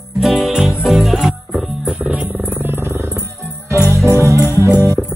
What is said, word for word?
(no speech)